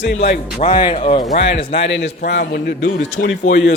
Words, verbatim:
Seems like Ryan uh, Ryan is not in his prime when the dude is twenty-four years